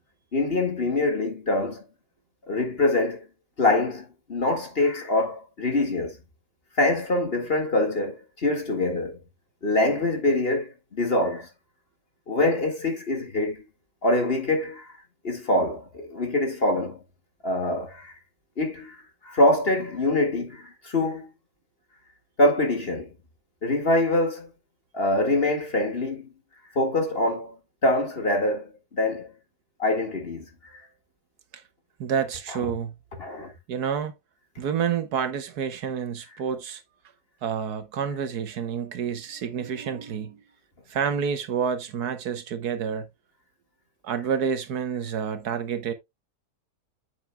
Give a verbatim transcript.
Indian Premier League terms represent clients, not states or religions. Fans from different culture cheers together. Language barrier dissolves. When a six is hit or a wicket is fall, wicket is fallen, uh, it frosted unity through competition. Revivals uh, remained friendly, focused on terms rather than identities. That's true. You know, women participation in sports uh, conversation increased significantly. Families watched matches together. Advertisements uh, targeted